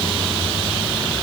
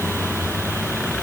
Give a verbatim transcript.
(no speech)